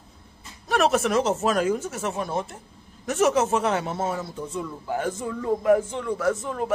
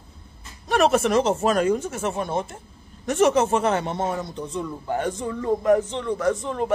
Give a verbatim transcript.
Ngana okasana yoka vwana yo nzoka sa vwana ote. Nazo ka vwaka maman wana muto azoloba azoloba azoloba azoloba